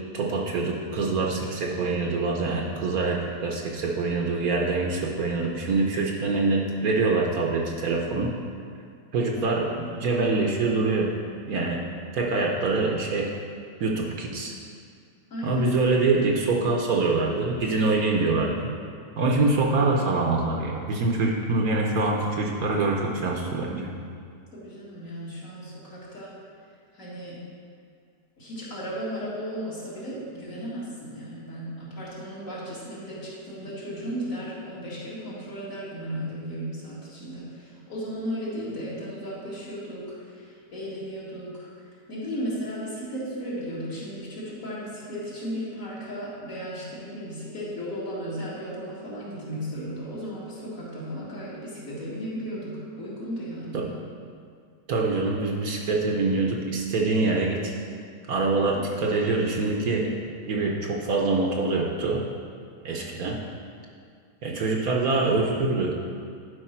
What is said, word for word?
top atıyorduk. Kızlar seksek oynuyordu bazen. Yani kızlar erkekler seksek oynuyordu. Yerden yüksek oynuyorduk. Şimdi çocukların eline veriyorlar tableti, telefonu. Çocuklar cebelleşiyor duruyor. Yani tek hayatları şey YouTube Kids. Aynen. Ama biz öyle değildik. Sokağa salıyorlardı. Gidin oynayın diyorlardı. Ama şimdi sokağa da salamazlar ya. Bizim çocukluğumuz yani şu anki çocuklara göre çok şanslı bence. Tabii canım, yani şu an sokakta hani hiç araba maraba olmasa bile güvenemezsin yani. Ben apartmanın bahçesine bile çıktığımda çocuğum gider on beş kere kontrol ederdim herhalde bir yarım saat içinde. O zaman öyle değildi. Evden uzaklaşıyorduk, eğleniyorduk. Ne bileyim, mesela bisiklet sürebiliyorduk. Şimdiki çocuklar bisiklet için bir parka veya işte ne bileyim bisiklet yolu olan özel bir alana falan gitmek zorunda. O zaman biz sokakta falan gayet bisiklete binebiliyorduk. Uygundu yani. Tabii, tabii canım, biz bisiklete biniyorduk. İstediğin yere git. Arabalar dikkat ediyordu. Şimdiki gibi çok fazla motor da yoktu eskiden. Ya çocuklar daha özgürdü.